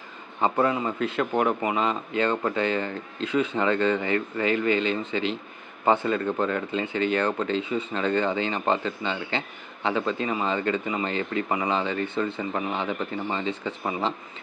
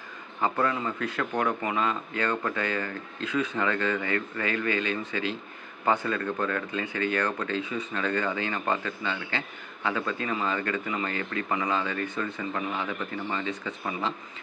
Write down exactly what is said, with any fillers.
அப்புறம் நம்ம ஃபிஷ்ஷை போட போனால் ஏகப்பட்ட இஷ்யூஸ் நடக்குது. ரயில் ரயில்வேலையும் சரி, பார்சல் எடுக்க போகிற இடத்துலையும் சரி ஏகப்பட்ட இஷ்யூஸ் நடக்குது. அதையும் நான் பார்த்துட்டு தான் இருக்கேன். அதை பற்றி நம்ம அதுக்கடுத்து நம்ம எப்படி பண்ணலாம், அதை ரிசொல்யூஷன் பண்ணலாம், அதை பற்றி நம்ம டிஸ்கஸ் பண்ணலாம்.